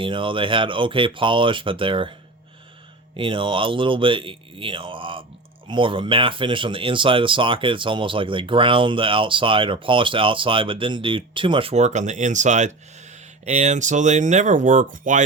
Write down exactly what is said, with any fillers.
You know, they had okay polish, but they're, you know, a little bit, you know, uh, more of a matte finish on the inside of the socket. It's almost like they ground the outside or polished the outside, but didn't do too much work on the inside. And so they never were quite